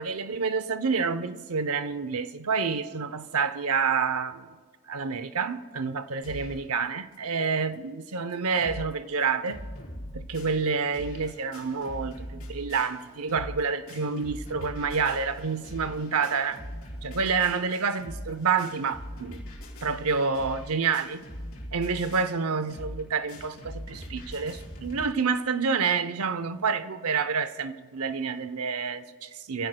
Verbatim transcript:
E le prime due stagioni erano bellissime ed erano inglesi, poi sono passati a all'America, hanno fatto le serie americane e secondo me sono peggiorate perché quelle inglesi erano molto più brillanti. Ti ricordi quella del primo ministro col maiale, la primissima puntata? Cioè quelle erano delle cose disturbanti ma proprio geniali. E invece poi sono, si sono buttati un po' su cose più spicciole. L'ultima stagione diciamo che un po' recupera, però è sempre sulla linea delle successive.